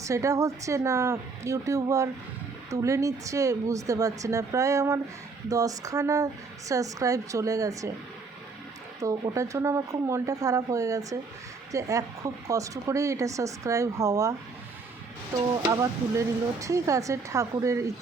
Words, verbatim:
সেটা হচ্ছে না ইউটিউবার তুলে নিচ্ছে বুঝতে পারছি না। প্রায় আমার দশখানা সাবস্ক্রাইব চলে গেছে, তো ওটার জন্য আমার খুব মনটা খারাপ হয়ে গেছে যে এক খুব কষ্ট করেই এটা সাবস্ক্রাইব হওয়া, তো আবার তুলে নিল। ঠিক আছে, ঠাকুরের